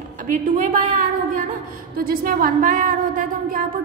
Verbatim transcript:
अब ये to A bye are हो गया ना, तो जिसमें वन बाय आर होता है तो हम क्या पुट